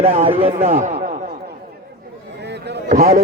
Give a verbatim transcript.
आर्यन खाली